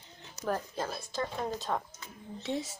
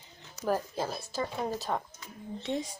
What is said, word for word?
But yeah, let's start from the top. This